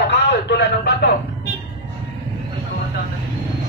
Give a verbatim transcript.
Tulad ng bato.